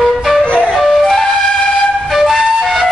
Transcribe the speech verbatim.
(no speech)